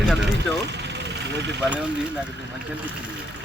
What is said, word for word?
అనిపించావు భలే ఉంది, నాకు మంచి అనిపించింది.